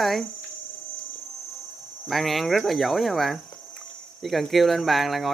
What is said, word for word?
Đây. Bạn này ăn rất là giỏi nha bạn. Chỉ cần kêu lên bàn là ngồi